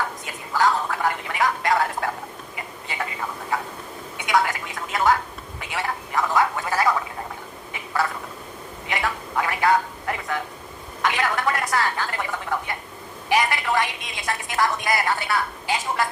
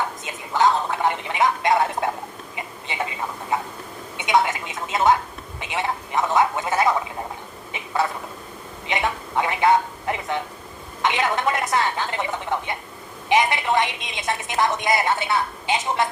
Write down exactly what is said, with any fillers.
सी x बताओ और हमारे लिए बनेगा पैरा वाला इसको पैरा ठीक है ये तक यहां पर लगा इसके बाद ऐसे कोई एक्शन दिया दो बार भाई ये है यहां पर दो बार वो बचा जाएगा और बच जाएगा ठीक फटाफट से ये एकदम आगे बढ़े क्या वेरी गुड सर अगली वाला रोटन वाटर रिएक्शन ध्यान से देखो सब कुछ बताओ ठीक है एसिड क्लोराइड की रिएक्शन किसके साथ होती है ध्यान से देखना एच टू प्लस